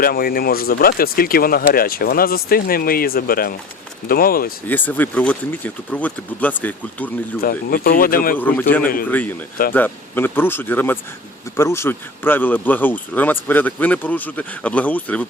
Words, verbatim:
Прямо її не можу забрати, оскільки вона гаряча. Вона застигне і ми її заберемо. Домовились? Якщо ви проводите мітинг, то проводьте, будь ласка, як культурні люди, так, ми проводимо як громадяни України. Так. Да, ви не порушують, порушують правила благоустрою. Громадський порядок ви не порушуєте, а благоустрій ви